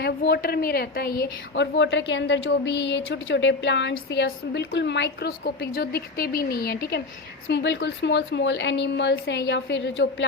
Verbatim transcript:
है, वाटर में रहता है ये, और वाटर के अंदर जो भी ये छोटे छोटे प्लांट्स या बिल्कुल माइक्रोस्कोपिक जो दिखते भी नहीं है, ठीक है, बिल्कुल स्मॉल स्मॉल एनिमल्स हैं या फिर जो